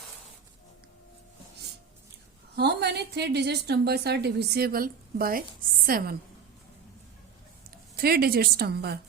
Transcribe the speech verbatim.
How many three-digit numbers are divisible by seven? Three-digit number.